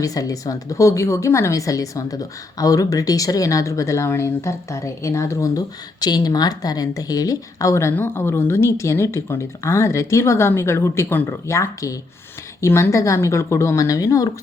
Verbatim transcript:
ಸಲ್ಲಿಸುವಂಥದ್ದು, ಹೋಗಿ ಹೋಗಿ ಮನವಿ ಸಲ್ಲಿಸುವಂಥದ್ದು. ಅವರು ಬ್ರಿಟಿಷರು ಏನಾದರೂ ಬದಲಾವಣೆಯನ್ನು ತರ್ತಾರೆ, ಏನಾದರೂ ಒಂದು ಚೇಂಜ್ ಮಾಡ್ತಾರೆ ಅಂತ ಹೇಳಿ ಅವರನ್ನು ಅವರು ಒಂದು ನೀತಿಯನ್ನು ಇಟ್ಟುಕೊಂಡಿದ್ರು. ಆದರೆ ತೀವ್ರಗಾಮಿಗಳು ಹುಟ್ಟಿಕೊಂಡ್ರು. ಯಾಕೆ? ಈ ಮಂದಗಾಮಿಗಳು ಕೊಡುವ ಮನವಿಯನ್ನು ಅವರು